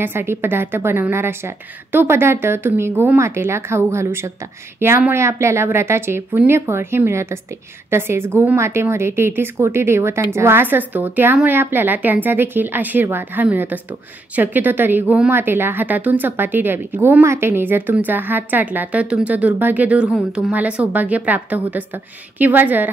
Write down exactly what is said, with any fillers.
साठी पदार्थ बनवणार असाल तो पदार्थ तुम्ही गोमातेला खाऊ घालू शकता। यामुळे आपल्याला व्रताचे पुण्यफळ हे मिळत असते। तसेच गोमातेमध्ये तेहतीस कोटी देवतांचा वास असतो, त्यामुळे आपल्याला त्यांचा देखील आशीर्वाद हा मिळत असतो। शक्यतो तरी गोमातेला हातातून चपाती द्यावी। गोमातेने जर तुमचा हात चाटला तर तुमचं दुर्भाग्य दूर होऊन तुम्हाला सौभाग्य प्राप्त होत असतं, किंवा जर